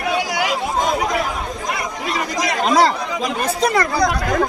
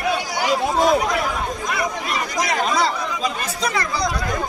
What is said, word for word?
అన్న వస్తున్నారు.